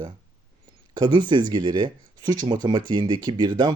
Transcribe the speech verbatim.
Kadın sezgileri, suç matematiğindeki birden